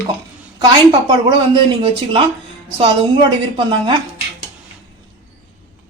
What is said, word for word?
இருக்கும். காயின் பப்பாடு கூட வந்து நீங்கள் வச்சுக்கலாம். ஸோ அது உங்களோட விருப்பம் தாங்க.